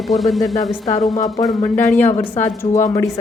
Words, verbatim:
પોરબંદરના વિસ્તારોમાં પણ મંડાણિયા વરસાદ જોવા મળી શકે